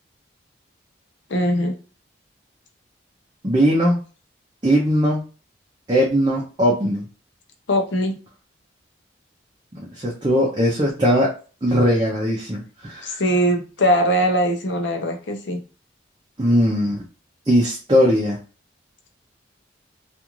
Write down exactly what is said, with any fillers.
Ujú. Vino, himno, etno, ovni. OVNI. Eso estuvo, eso estaba regaladísimo. Sí, está regaladísimo, la verdad es que sí. Mm, historia.